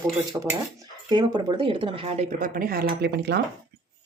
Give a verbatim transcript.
போட்டு வச்சுக்க போகிறேன். தேவைப்படும் பொழுது எடுத்து நம்ம ஹேர் டை ப்ரிப்பேர் பண்ணி ஹேரில் அப்ளை பண்ணிக்கலாம்.